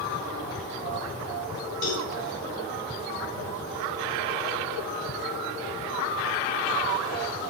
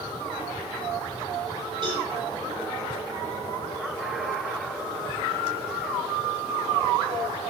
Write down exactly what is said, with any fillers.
(no speech)